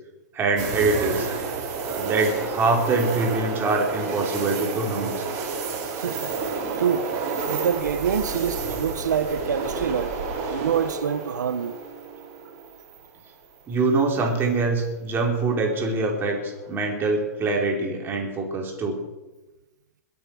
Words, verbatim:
And it is that half the ingredients are impossible to pronounce. True. If the ingredients list looks like a chemistry lab, you know it's going to harm you. You know something else, junk food actually affects mental clarity and focus too.